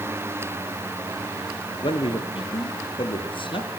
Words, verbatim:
When we look at the words, huh?